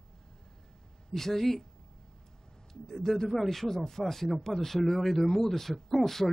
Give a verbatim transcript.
Il s'agit de, de voir les choses en face et non pas de se leurrer de mots, de se consoler.